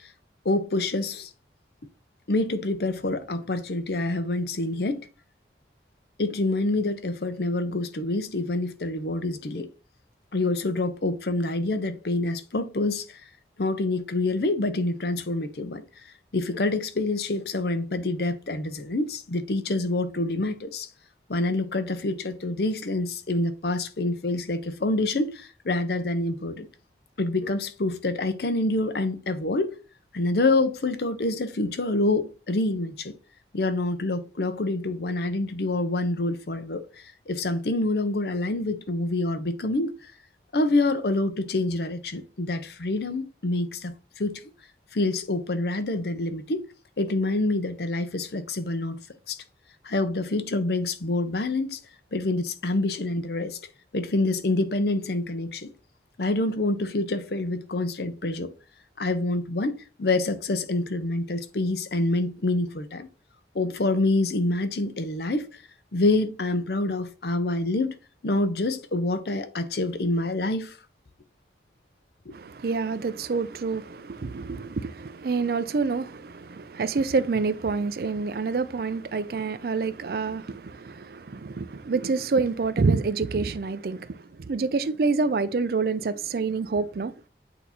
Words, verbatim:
Who pushes me to prepare for opportunity I haven't seen yet. It reminds me that effort never goes to waste even if the reward is delayed. I also drop hope from the idea that pain has purpose, not in a cruel way, but in a transformative one. Difficult experience shapes our empathy, depth, and resilience. They teach us what truly matters. When I look at the future through these lens, even the past pain feels like a foundation rather than a burden. It becomes proof that I can endure and evolve. Another hopeful thought is that future allow reinvention. We are not lock- locked into one identity or one role forever. If something no longer aligns with who we are becoming, uh, we are allowed to change direction. That freedom makes the future feels open rather than limiting. It reminds me that the life is flexible, not fixed. I hope the future brings more balance between its ambition and the rest, between this independence and connection. I don't want a future filled with constant pressure. I want one where success includes mental space and men- meaningful time. Hope for me is imagining a life where I am proud of how I lived, not just what I achieved in my life. Yeah, that's so true. And also, no, as you said, many points. And another point I can uh, like, uh, which is so important, is education. I think education plays a vital role in sustaining hope. No,